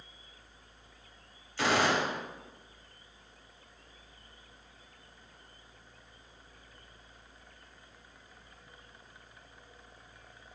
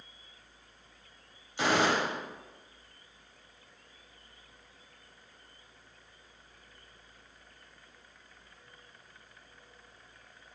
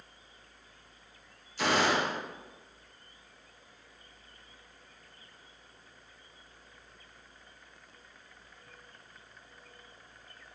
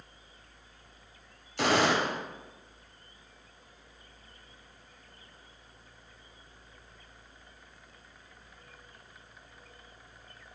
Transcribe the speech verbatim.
(no speech)